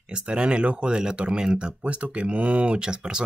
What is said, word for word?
estará en el ojo de la tormenta, puesto que muchas personas